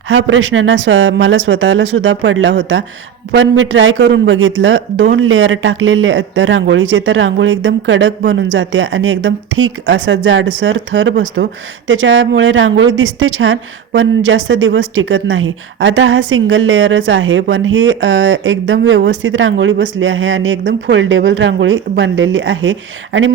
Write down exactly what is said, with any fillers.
हा प्रश्न ना स्व मला स्वतःला सुद्धा पडला होता, पण मी ट्राय करून बघितलं. दोन लेअर टाकलेले रांगोळीचे तर रांगोळी एकदम कडक बनून जाते आणि एकदम थिक असा जाडसर थर बसतो. त्याच्यामुळे रांगोळी दिसते छान, पण जास्त दिवस टिकत नाही. आता हा सिंगल लेअरच आहे, पण ही एकदम व्यवस्थित रांगोळी बसली आहे आणि एकदम फोल्डेबल रांगोळी बनलेली आहे. आणि